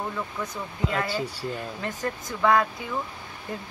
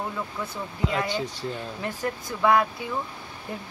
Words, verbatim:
वो लोग को सौंप दिया है। मैं सिर्फ सुबह आती हूँ, फिर